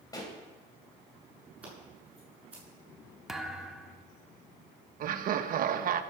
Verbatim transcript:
Ha ha ha.